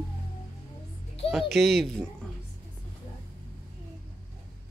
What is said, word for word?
A cave.